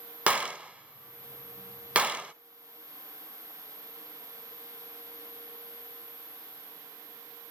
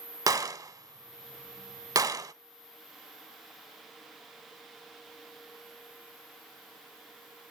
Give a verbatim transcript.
(no speech)